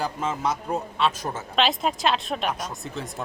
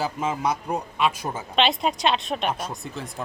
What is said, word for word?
আপনার মাত্র আটশো টাকা, প্রাইস থাকছে আটশো টাকা সিকোয়েন্স